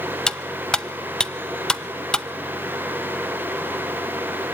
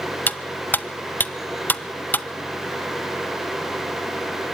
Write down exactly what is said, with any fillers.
(no speech)